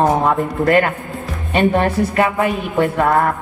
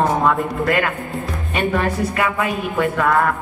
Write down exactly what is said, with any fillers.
aventurera. Entonces escapa y pues va